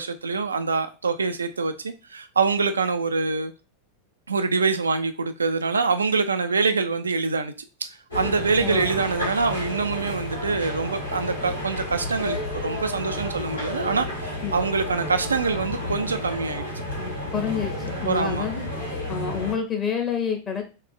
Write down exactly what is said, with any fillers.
வருஷத்துலையும் அந்த தொகையை சேர்த்து வச்சு அவங்களுக்கான ஒரு ஒரு டிவைஸ் வாங்கி கொடுக்கறதுனால அவங்களுக்கான வேலைகள் வந்து எளிதானுச்சு. அந்த வேலைகள் எளிதானதுனால அவங்க இன்னமுமே வந்துட்டு ரொம்ப அந்த க கொஞ்சம் கஷ்டங்கள் ரொம்ப சந்தோஷம்னு சொல்ல முடியாது, ஆனால் அவங்களுக்கான கஷ்டங்கள் வந்து கொஞ்சம் கம்மியாகிடுச்சு, குறைஞ்சிருச்சு. அதாவது உங்களுக்கு வேலை கிடை